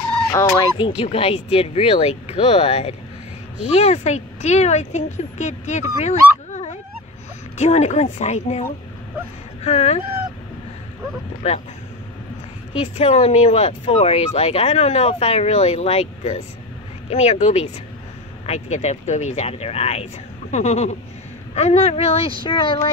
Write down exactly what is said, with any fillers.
Oh, I think you guys did really good. Yes, I do. I think you did really good. Do you want to go inside now? Huh? Well, he's telling me what for. He's like, I don't know if I really like this. Give me your goobies. I like to get the goobies out of their eyes. I'm not really sure I like